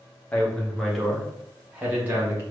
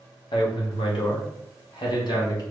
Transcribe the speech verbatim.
I opened my door, headed down the